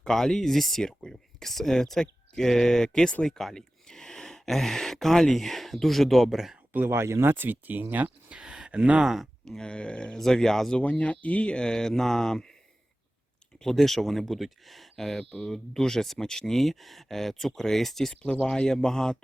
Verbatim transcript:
калій зі сіркою. Це кислий калій. Калій дуже добре впливає на цвітіння, на зав'язування і на плоди, що вони будуть дуже смачні, цукристість впливає багато.